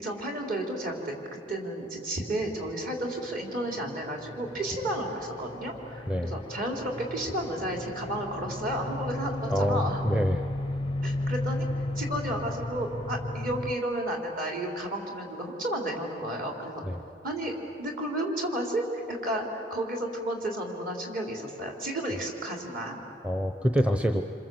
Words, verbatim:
이천팔 년도에도 제가 그때 그때는 이제 집에 저희 살던 숙소에 인터넷이 안 돼가지고 피시방을 갔었거든요. 네. 그래서 자연스럽게 피시방 의자에 제 가방을 걸었어요. 한국에서 하는 것처럼. 어, 네. 그랬더니 직원이 와가지고 아 여기 이러면 안 된다. 이 가방 두면 누가 훔쳐간다 이러는 거예요. 그래서 네. 아니 근데 그걸 왜 훔쳐가지? 약간 거기서 두 번째 저는 문화 충격이 있었어요. 지금은 익숙하지만. 어 그때 당시에도